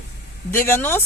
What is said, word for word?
дев'яносто